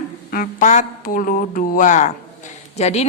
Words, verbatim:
empat puluh dua. Jadi